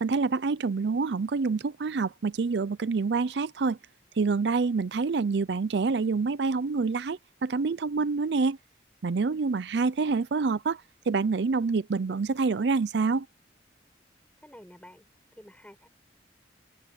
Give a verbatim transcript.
Mình thấy là bác ấy trồng lúa không có dùng thuốc hóa học mà chỉ dựa vào kinh nghiệm quan sát thôi. Thì gần đây mình thấy là nhiều bạn trẻ lại dùng máy bay không người lái và cảm biến thông minh nữa nè. Mà nếu như mà hai thế hệ phối hợp á, thì bạn nghĩ nông nghiệp bền vững sẽ thay đổi ra làm sao? Thế này nè bạn, khi mà hai